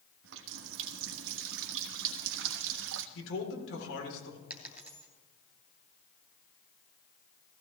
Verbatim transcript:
He told them to harness the horses.